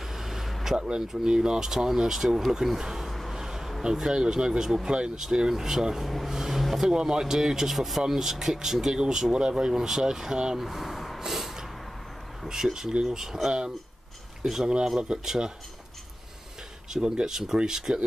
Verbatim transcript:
Track lens were new last time, they're still looking okay. There was no visible play in the steering, so I think what I might do, just for funs, kicks and giggles, or whatever you want to say, um, or shits and giggles, um, is I'm going to have a look at, uh, see if I can get some grease, get the